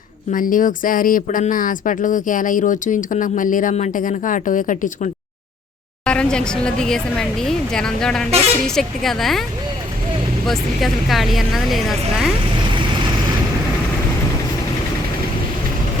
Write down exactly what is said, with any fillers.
మళ్ళీ ఒకసారి ఎప్పుడన్నా హాస్పిటల్కి అలా ఈరోజు చూపించుకున్నాక మళ్ళీ రమ్మంటే కనుక ఆటోవే కట్టించుకుంటాం. వారం జంక్షన్లో దిగేసామండి. జనం చూడండి, స్త్రీ శక్తి కదా, బస్సులకి అసలు ఖాళీ అన్నది లేదు. అసలు